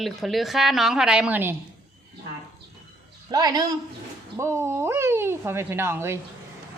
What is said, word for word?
หลึกผลือค่าน้องเท่าไรมือนี่ร้อยหนึ่งบุ้ยพอไม่พี่น้องเลย